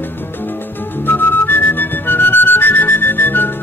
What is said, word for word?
(no speech)